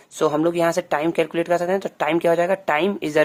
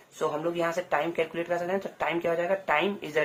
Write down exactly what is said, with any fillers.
सो so, हम लोग यहाँ से टाइम कैलकुलेट कर सकते हैं। तो टाइम क्या हो जाएगा, टाइम इज द